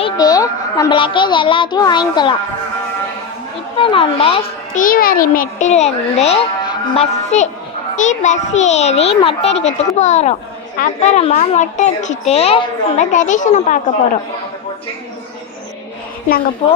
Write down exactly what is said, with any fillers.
போயிட்டு நம்ம லக்கேஜ் எல்லாத்தையும் வாங்கிக்கலாம். இப்போ நம்ம ஸ்ரீவாரி மெட்டிலேருந்து பஸ்ஸு டீ பஸ் ஏறி மொட்டை அடிக்கிறதுக்கு போகிறோம். அப்புறமா மொட்டை அடிச்சுட்டு நம்ம தரிசனம் பார்க்க போகிறோம். நாங்கள் போ